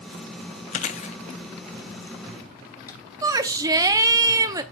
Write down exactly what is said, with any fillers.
For shame!